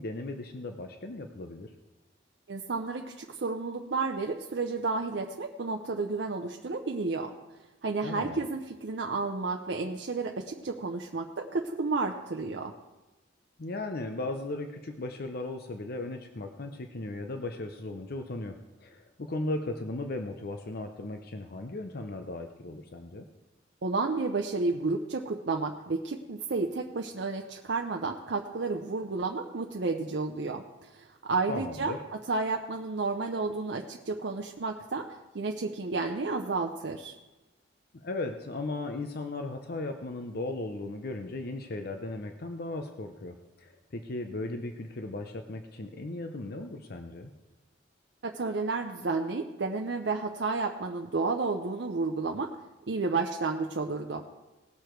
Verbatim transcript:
Deneme dışında başka ne yapılabilir? İnsanlara küçük sorumluluklar verip sürece dahil etmek bu noktada güven oluşturabiliyor. Hani Tamam. herkesin fikrini almak ve endişeleri açıkça konuşmak da katılımı arttırıyor. Yani bazıları küçük başarılar olsa bile öne çıkmaktan çekiniyor ya da başarısız olunca utanıyor. Bu konuda katılımı ve motivasyonu arttırmak için hangi yöntemler daha etkili olur sence? Olan bir başarıyı grupça kutlamak ve kimseyi tek başına öne çıkarmadan katkıları vurgulamak motive edici oluyor. Ayrıca Tamamdır. hata yapmanın normal olduğunu açıkça konuşmak da yine çekingenliği azaltır. Evet ama insanlar hata yapmanın doğal olduğunu görünce yeni şeyler denemekten daha az korkuyor. Peki böyle bir kültürü başlatmak için en iyi adım ne olur sence? Atölyeler düzenleyip deneme ve hata yapmanın doğal olduğunu vurgulamak iyi bir başlangıç olurdu.